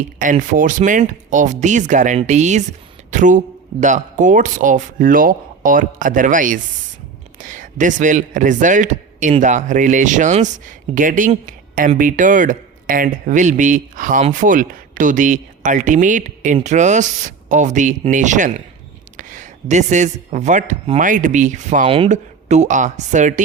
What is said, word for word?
enforcement of these guarantees through the courts of law or otherwise. This will result in the relations getting embittered and will be harmful to the ultimate interests of the nation. This is what might be found to a certain